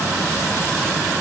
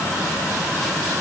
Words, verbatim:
(no speech)